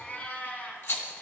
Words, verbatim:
(no speech)